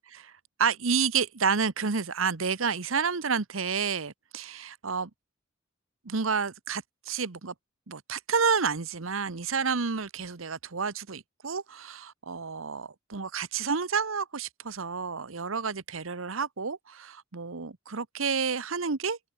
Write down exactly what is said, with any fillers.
아 이게 나는 그런 생각이 있어. '아 내가 이 사람들한테 어 뭔가 같이 뭔가 뭐 파트너는 아니지만 이 사람을 계속 내가 도와주고 있고 어 뭔가 같이 성장하고 싶어서 여러 가지 배려를 하고 뭐 그렇게 하는 게